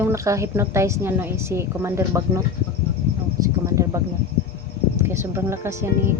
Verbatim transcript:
Yung naka-hypnotize niya no is si Commander Bagnot. No, si Commander Bagnot. Kaya sobrang lakas yan ni